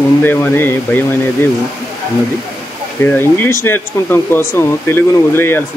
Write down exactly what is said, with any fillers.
ఉందేమనే భయం అనేది ఉన్నది. ఇంగ్లీష్ నేర్చుకోవడం కోసం తెలుగును వదిలేయాల్సి